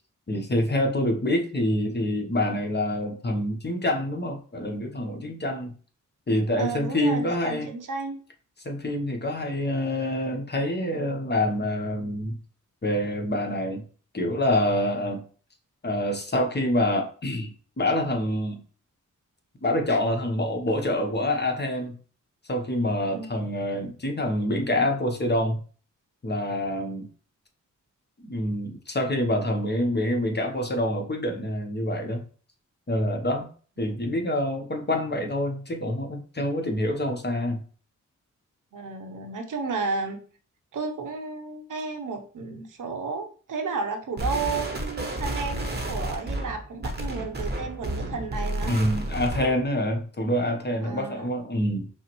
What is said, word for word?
thì, thì theo tôi được biết thì thì bà này là thần chiến tranh đúng không, gọi là nữ thần của chiến tranh. Thì tại Ờ, xem đúng phim rồi, có mẹ làm hay, chiến tranh. xem phim thì có hay ờ, thấy làm ờ, về bà này, kiểu là ờ, sau khi mà bả là thần, bả được chọn là thần bổ bổ trợ của Athena, sau khi mà Ừ. thần ờ, chiến thần biển cả Poseidon là, ừm, sau khi mà thần biển biển biển cả Poseidon là quyết định là như vậy đó. Nên là đó thì chỉ biết ờ, quanh quanh vậy thôi chứ cũng không, không có tìm hiểu sâu xa. Ờ, nói chung là tôi cũng nghe một số thấy bảo là thủ đô Athens của Hy Lạp cũng bắt nguồn từ tên của nữ thần này mà. Ừm, Athens đó hả, thủ đô Athens nó Ờ, bắt đầu quá. Ừ.